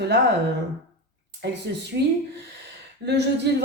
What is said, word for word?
Là, euh, elle se suit. Le jeudi et le